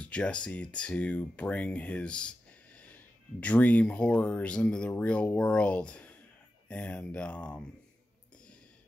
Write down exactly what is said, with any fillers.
Jesse to bring his dream horrors into the real world. And um,